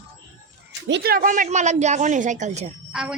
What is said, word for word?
મિત્રો કોમેન્ટમાં લખજો આ કોની સાયકલ છે.